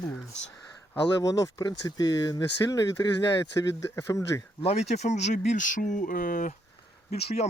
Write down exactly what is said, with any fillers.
Але воно, в принципі, не сильно відрізняється від еф ем джі. Навіть еф ем джі більшу, е, більшу яму